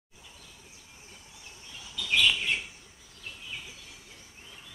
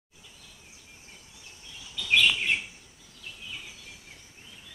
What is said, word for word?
(no speech)